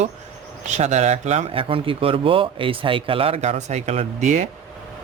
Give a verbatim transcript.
সাদা রাখলাম। এখন কি করব, এই ছাই কালার গাঢ় ছাই কালার দিয়ে